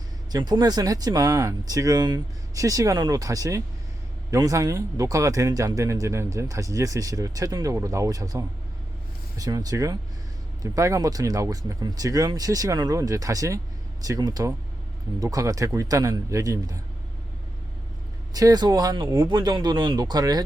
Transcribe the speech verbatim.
지금 포맷은 했지만 지금 실시간으로 다시 영상이 녹화가 되는지 안 되는지는 이제 다시 이에스씨를 최종적으로 나오셔서 보시면 지금, 지금 빨간 버튼이 나오고 있습니다. 그럼 지금 실시간으로 이제 다시 지금부터 녹화가 되고 있다는 얘기입니다. 최소 한 오 분 정도는 녹화를 해